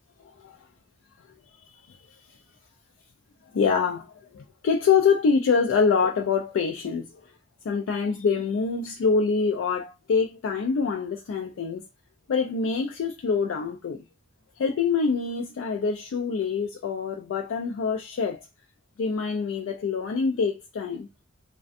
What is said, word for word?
Yeah, kids also teach us a lot about patience. Sometimes they move slowly or take time to understand things, but it makes you slow down too. Helping my niece tie either shoelace or button her shirts remind me that learning takes time.